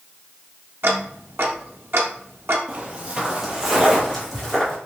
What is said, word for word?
(no speech)